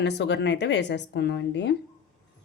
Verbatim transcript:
షుగర్ని అయితే వేసేసుకుందాం అండి.